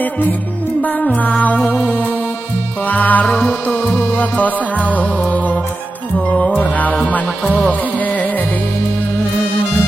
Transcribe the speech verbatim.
คิดบ้างเงากว่ารู้ตัวก็เศร้าโธ่เรามันก็แค่ดิน